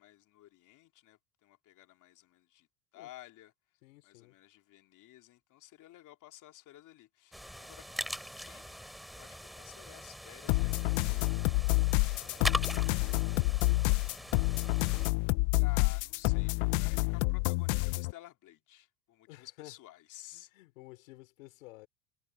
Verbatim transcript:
mais no Oriente, né? Tem uma pegada mais ou menos de Itália, sim, mais sim. ou menos de Veneza, então seria legal passar as férias ali. Ah, não sei, eu quero ficar protagonista do Stellar Blade, por motivos pessoais. Por motivos pessoais.